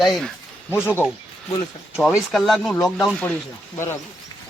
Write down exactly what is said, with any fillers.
જય હિન્દ. હું શું કહું બોલો સર, ચોવીસ કલાકનું લોકડાઉન પડ્યું છે બરાબર,